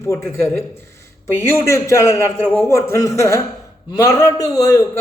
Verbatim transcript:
போட்டிருக்காரு. இப்போ YouTube channel நடத்துகிற ஒவ்வொருத்தரும் மறந்து போய்